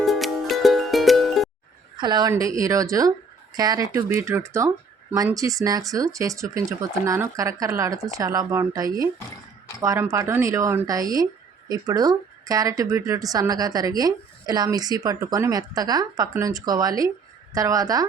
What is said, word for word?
Hello అండి, ఈరోజు carrot బీట్రూట్తో మంచి స్నాక్స్ చేసి చూపించబోతున్నాను. కరకరలాడుతూ చాలా బాగుంటాయి, వారం పాటు నిలువ ఉంటాయి. ఇప్పుడు క్యారెట్ బీట్రూట్ సన్నగా తరిగి ఇలా మిక్సీ పట్టుకొని మెత్తగా పక్కన ఉంచుకోవాలి. తర్వాత